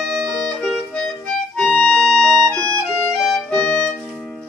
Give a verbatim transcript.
(no speech)